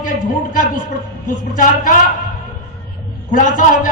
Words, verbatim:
के झूठ का दुष्प्रचार का खुलासा हो गया।